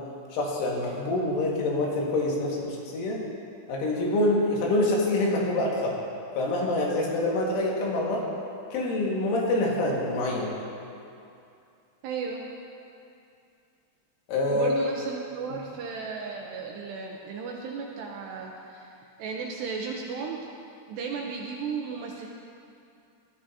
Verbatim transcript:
شخص يعني محبوب وغير كذا ممثل كويس نفس الشخصيه، لكن يجيبون يخلون الشخصيه هي محبوبه اكثر. فمهما يعني زي سبايدر مان تغير كم مره، كل ممثل له فان معين. ايوه أه وبرضه نفس الحوار في ال- اللي هو الفيلم بتاع آه، نفس جيمس بوند، دايما بيجيبوا ممثل